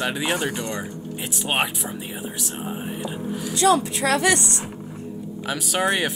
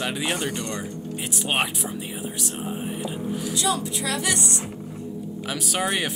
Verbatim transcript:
Out of the other door. It's locked from the other side. Jump, Travis! I'm sorry if